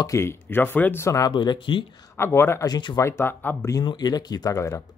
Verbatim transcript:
Ok, já foi adicionado ele aqui. Agora a gente vai estar tá abrindo ele aqui, tá, galera?